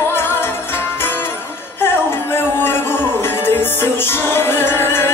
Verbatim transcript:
É o meu orgulho, tem seu chão.